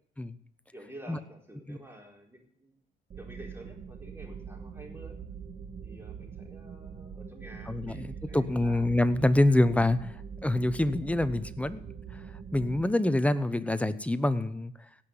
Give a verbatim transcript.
Ừm, Kiểu như nhưng mà là, giả sử ừm, nếu ừm. mà những kiểu, mình dậy sớm nhá, và những cái ngày buổi sáng nó hay mưa ấy, thì, ờ, mình sẽ, ơ, ở trong nhà, Ừ, lại tiếp tục, hay là ừm, nằm nằm trên giường và, ờ, nhiều khi mình nghĩ là mình chỉ mất mình mất rất nhiều thời gian vào việc là giải trí bằng